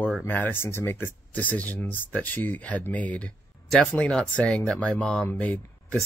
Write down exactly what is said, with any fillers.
for Madison to make the decisions that she had made. Definitely not saying that my mom made